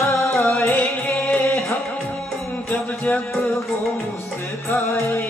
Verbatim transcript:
आएंगे हम जब जब वो मुस्काए।